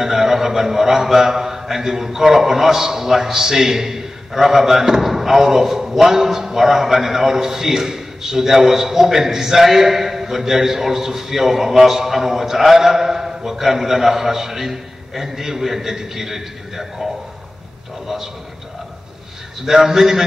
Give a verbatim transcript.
Raghaban wa rahba, and they will call upon us. Allah is saying, Raghaban out of want, wa rahban and out of fear. So there was hope and desire, but there is also fear of Allah subhanahu wa ta'ala. Wa kanu lana khashi'in, and they were dedicated in their call to Allah subhanahu wa ta'ala. So there are many, many